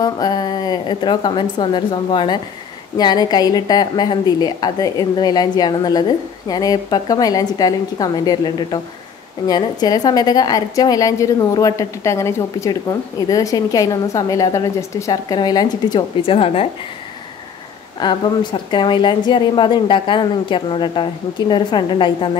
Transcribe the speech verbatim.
എത്രയോ കമൻറ്റ്സ് വന്നൊരു സംഭവമാണ് ഞാൻ കയ്യിലിട്ട മെഹന്തിയില്ലേ അത് എന്ത് മൈലാഞ്ചിയാണെന്നുള്ളത്. ഞാൻ എപ്പൊക്കെ മൈലാഞ്ചിട്ടാലും എനിക്ക് കമൻറ്റ് വരലുണ്ട് കേട്ടോ. ഞാൻ ചില സമയത്തൊക്കെ അരച്ച മൈലാഞ്ചി ഒരു നൂറ് വട്ടം ഇട്ടിട്ട് അങ്ങനെ ചോപ്പിച്ചെടുക്കും. ഇത് പക്ഷെ എനിക്ക് അതിനൊന്നും സമയമില്ലാത്തതുകൊണ്ട് ജസ്റ്റ് ശർക്കര മൈലാഞ്ചിട്ട് ചോപ്പിച്ചതാണ്. അപ്പം ശർക്കര മൈലാഞ്ചി അറിയുമ്പോൾ അത് ഉണ്ടാക്കാനൊന്നും എനിക്ക് അറിഞ്ഞൂടാ കേട്ടോ. എനിക്കിൻ്റെ ഒരു ഫ്രണ്ട് ഉണ്ടാക്കി തന്നെ